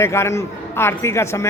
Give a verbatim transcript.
कारण आरती का समय